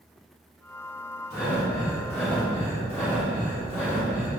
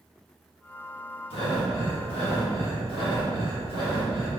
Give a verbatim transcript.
(no speech)